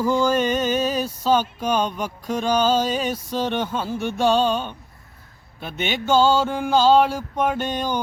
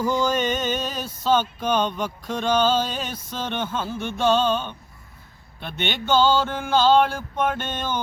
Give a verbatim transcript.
ਹੋਏ ਸਾਕਾ ਵੱਖਰਾ ਏ ਸਰਹੰਦ ਦਾ, ਕਦੇ ਗੌਰ ਨਾਲ ਪੜਿਓ